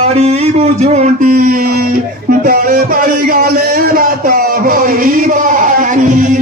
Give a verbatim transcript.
बाड़ी बुझूटी तले पड़ी गाले लता होई बाड़ी।